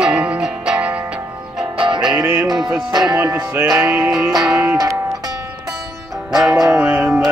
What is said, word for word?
waiting for someone to say hello in the